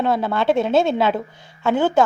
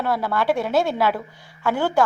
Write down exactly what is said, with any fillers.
అన్న మాట విననే విన్నాడు. అనిరుద్ధ